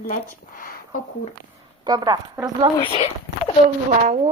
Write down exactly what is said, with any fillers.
Leci. O kur... Dobra, rozlało się. Rozlało.